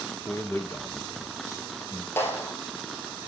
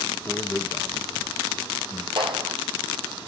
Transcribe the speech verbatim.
Poor little dog.